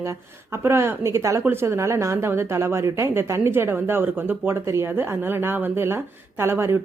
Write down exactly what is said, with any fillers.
அப்புறம் இன்னைக்கு தலை குளிச்சதுனால நான் தான் வந்து தலைவாரி விட்டேன். இந்த தண்ணி ஜடை வந்து அவருக்கு வந்து போட தெரியாது, அதனால நான் வந்து எல்லாம் தலைவாரி விட்டு